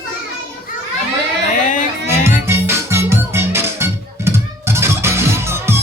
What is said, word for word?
Next, next.